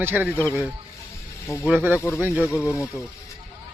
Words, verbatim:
ছেড়ে দিতে হবে, ও ঘোরাফেরা করবে, এনজয় করবে ওর মতো।